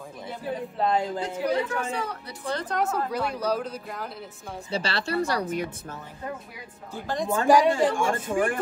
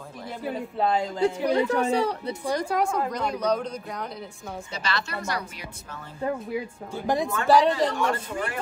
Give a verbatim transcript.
Yeah, it's gonna fly away. The toilets are also, the toilets are also oh, really low to the ground and it smells bad. The bathrooms are weird smelling. They're weird smelling. But it's better than the toilet.